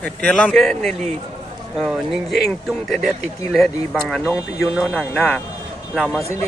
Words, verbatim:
Dalam ke nili ningjing tung te det itil he di banganong pi juno nang na lama sini